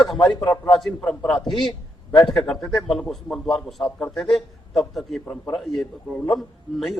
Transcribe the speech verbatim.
हमारी प्राचीन परंपरा थी, बैठ के करते थे, मल को मल द्वार को साफ करते थे, तब तक ये परंपरा ये प्रॉब्लम नहीं